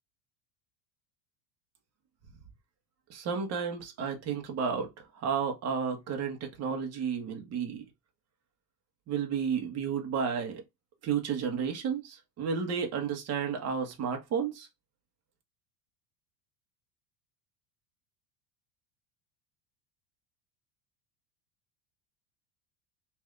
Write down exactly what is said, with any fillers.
Sometimes I think about how our current technology will be will be viewed by future generations. Will they understand our smartphones?